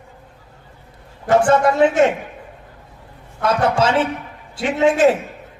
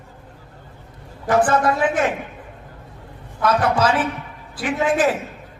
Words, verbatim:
कब्जा कर लेंगे, आपका पानी छीन लेंगे,